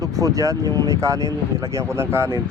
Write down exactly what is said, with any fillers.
Dog food yan, yung may kanin, nilagyan ko ng kanin.